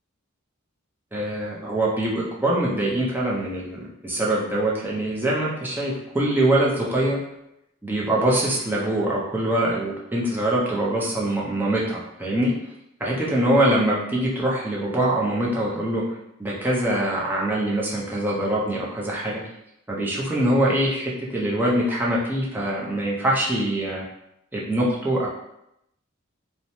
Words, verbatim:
آآ هو بيبقوا الكبار متضايقين فعلًا من ال السبب دوّة، لإن زي ما أنت شايف كل ولد صغير بيبقى باصص لأبوه، أو كل ول بنت صغيرة بتبقى باصة لم مامتها فاهمني؟ فحتّة إن هو لمّا بتيجي تروح لباباها أو مامتها وتقول له ده كذا عمل لي مثلًا كذا، ضربني أو كذا حاجة، فبيشوف إن هو إيه، حتّة اللي الواد متحامى فيه، فما ينفعش ابن أخته